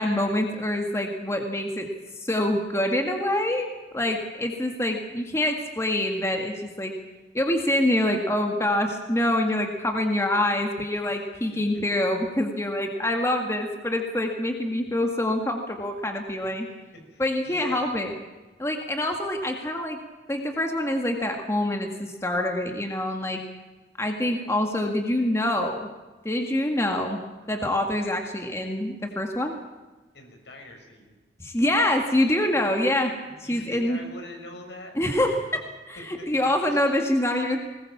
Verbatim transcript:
moments or is like what makes it so good in a way. Like it's just like you can't explain that. It's just like you'll be sitting there like, oh gosh, no, and you're like covering your eyes, but you're like peeking through because you're like, I love this, but it's like making me feel so uncomfortable kind of feeling. But you can't help it. Like, and also like I kind of like like the first one is like that home and it's the start of it, you know, and like I think also, did you know? Did you know that the author is actually in the first one? In the diner scene. Yes, you do know. Yeah, she's You think I in. wouldn't know that? You also know that she's not even